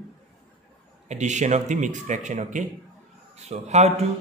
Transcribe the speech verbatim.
addition of the mixed fraction. Okay, so how to